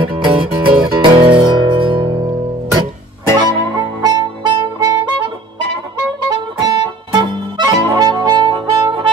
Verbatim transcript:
(no speech)